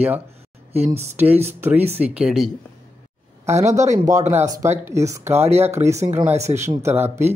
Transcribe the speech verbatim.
in stage three C K D. Another important aspect is cardiac resynchronization therapy,